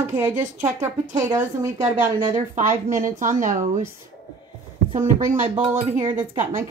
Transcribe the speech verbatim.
Okay, I just checked our potatoes, and we've got about another five minutes on those. So I'm going to bring my bowl over here that's got my